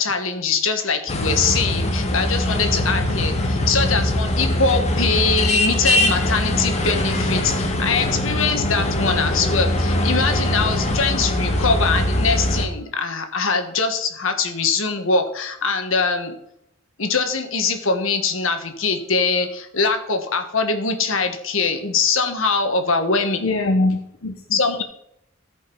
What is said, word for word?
challenges, just like you were saying. I just wanted to add here, such as unequal pay, limited maternity benefits. I experienced that one as well. Imagine I was trying to recover, and the next thing I, I had just had to resume work, and um, it wasn't easy for me to navigate. The lack of affordable childcare, it's somehow overwhelming. Yeah. Some